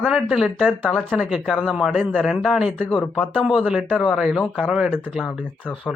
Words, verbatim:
பதினெட்டு லிட்டர் தலைச்சனுக்கு கறந்த மாடு இந்த ரெண்டாணியத்துக்கு ஒரு பத்தொம்போது லிட்டர் வரையிலும் கறவை எடுத்துக்கலாம் அப்படின்னு சொல்